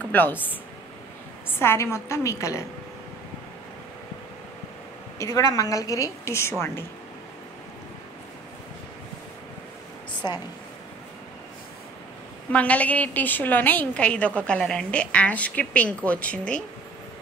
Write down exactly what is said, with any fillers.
Blouse. Sari మొత్తం మీ colour. ఇది కూడా మంగళగిరి టిష్యూ అండి. సరే, మంగళగిరి టిష్యూలోనే ఇంకా ఇదొక కలర్ అండి, యాష్కి పింక్ వచ్చింది.